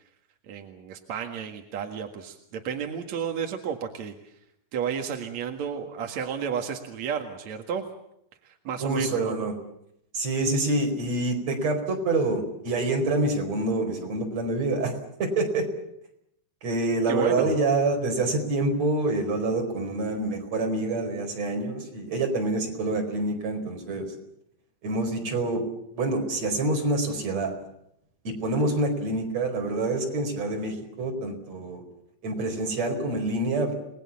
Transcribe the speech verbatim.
en España, en Italia, pues depende mucho de eso como para que te vayas alineando hacia dónde vas a estudiar, ¿no es cierto? Más o Justo, menos. hermano. Sí, sí, sí, y te capto, pero... Y ahí entra mi segundo, mi segundo plan de vida. Que la Qué verdad bueno. ya desde hace tiempo eh, lo he hablado con una mejor amiga de hace años y ella también es psicóloga clínica, entonces hemos dicho, bueno, si hacemos una sociedad y ponemos una clínica, la verdad es que en Ciudad de México, tanto en presencial como en línea,